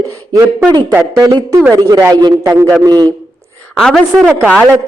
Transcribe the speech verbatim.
எப்படி தத்தளித்து வருகிறாய் என் தங்கமே? அவசர காலத்தில்